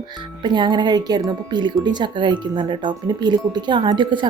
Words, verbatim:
അപ്പോൾ ഞാൻ അങ്ങനെ കഴിക്കായിരുന്നു. അപ്പോൾ പീലിക്കുട്ടിയും ചക്ക കഴിക്കുന്നുണ്ട് കേട്ടോ. പിന്നെ പീലിക്കുട്ടിക്ക് ആദ്യമൊക്കെ ചക്ക